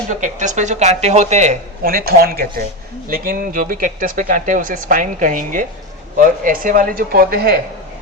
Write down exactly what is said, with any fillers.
जो कैक्टस पे जो कांटे होते हैं उन्हें थॉर्न कहते हैं, लेकिन जो भी कैक्टस पे कांटे हैं उसे स्पाइन कहेंगे। और ऐसे वाले जो पौधे हैं